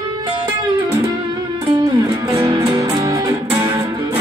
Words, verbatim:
(no speech)